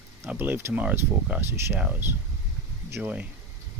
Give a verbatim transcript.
I believe tomorrow's forecast is showers. Enjoy.